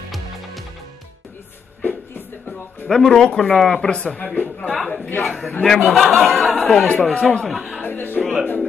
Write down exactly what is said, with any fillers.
Daj mu roko na prsa. Njemu. Komu stavi, samo stavi.